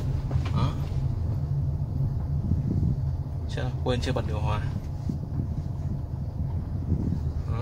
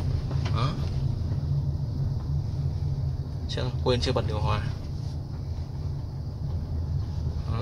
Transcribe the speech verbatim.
Đó. Chưa, quên chưa bật điều hòa.